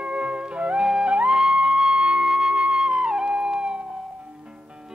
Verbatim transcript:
(no speech)